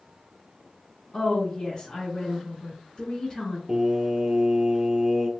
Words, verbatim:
Oh, yes, I read it over three times. Oh.